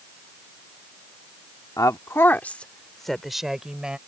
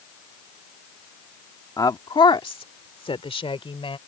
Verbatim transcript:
"Of course," said the Shaggy Man.